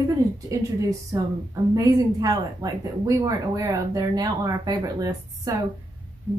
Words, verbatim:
We're going to introduce some amazing talent like that we weren't aware of that are now on our favorite list. So